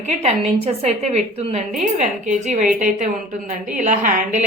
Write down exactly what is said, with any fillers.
Ten inches అయితే width ఉందండి. One KG wait అయితే ఉంటుందండి. ఇలా హ్యాండిల్